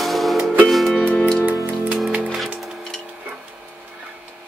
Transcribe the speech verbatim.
(no speech)